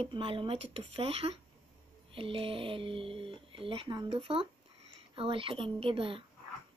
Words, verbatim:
معلومات التفاحة اللي, اللي احنا هنضيفها. اول حاجة نجيبها